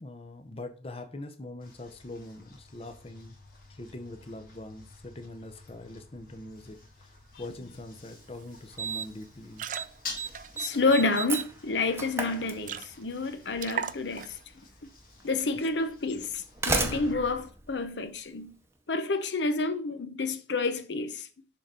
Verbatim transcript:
Uh, but the happiness moments are slow moments, laughing, eating with loved ones, sitting in the sky, listening to music, watching sunset, talking to someone deeply. Slow down. Life is not a race. You're allowed to rest. The secret of peace, letting go of perfection. Perfectionism destroys peace.